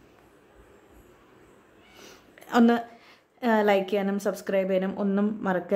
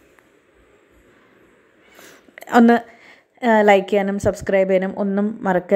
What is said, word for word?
ഒന്ന് ലൈക്ക് ചെയ്യാനും സബ്സ്ക്രൈബ് ചെയ്യാനും ഒന്നും മറക്കരുത്.